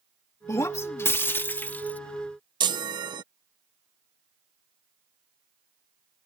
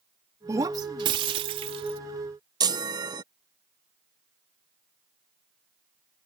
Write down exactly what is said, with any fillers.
Whoops.